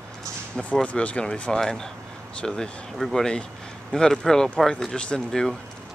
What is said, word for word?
And the fourth wheel is going to be fine. So the, everybody knew how to parallel park, they just didn't do